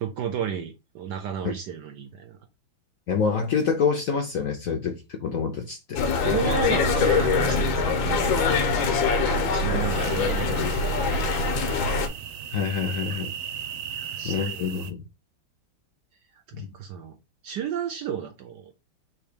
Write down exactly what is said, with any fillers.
復興通り仲直りしてるのにみたいな。いやもう呆れた顔してますよね、そういう時って子供たちって。はいはいはいはい。なるほど。あと結構その集団指導だと